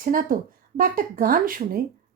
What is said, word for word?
না তো, বা একটা গান শুনে